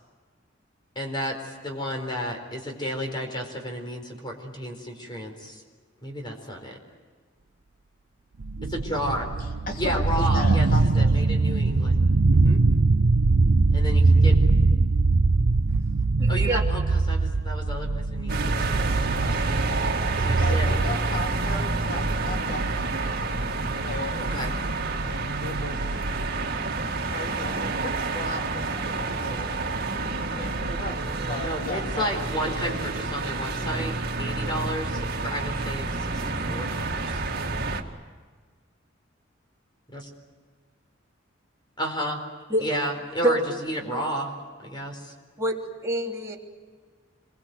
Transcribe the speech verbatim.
And that's the one that is a daily digestive and immune support, contains nutrients. Maybe that's not it. It's a jar. I yeah, raw. That. Yeah, that's it. Made in New England. Mm-hmm. And then you can get. Oh, you got. Oh, gosh, that was that was the other place I needed. It's like one-time purchase on their website, eighty dollars. Subscribe and save sixty-four dollars. Yes. Uh huh. Yeah. Or just eat it raw, I guess. What Andy